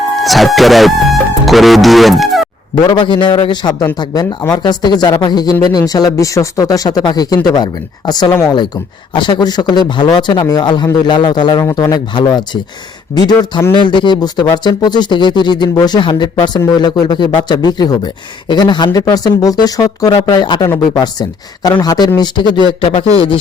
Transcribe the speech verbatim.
Subscribe করে দিয়েন। বড় পাখি নেওয়ার আগে সাবধান থাকবেন। আমার কাছ থেকে যারা পাখি কিনবেন ইনশাআল্লাহ বিশ্বস্ততার সাথে পাখি কিনতে পারবেন। আসসালামু আলাইকুম, আশা করি সকলে ভালো আছেন। আমিও আলহামদুলিল্লাহ আল্লাহ তাআলার রহমতে অনেক ভালো আছি। ভিডিওর থাম্বনেল দেখেই বুঝতে পারছেন পঁচিশ থেকে তিরিশ দিন বয়সে হান্ড্রেড পার্সেন্ট মহিলা কোয়েল পাখির বাচ্চা বিক্রি হবে। এখানে হান্ড্রেড পার্সেন্ট বলতে শতকরা প্রায় আটানব্বই পার্সেন্ট, কারণ হাতের মিশ থেকে দু একটা পাখি